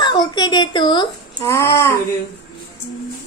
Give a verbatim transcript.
Oke deh tuh. Ah.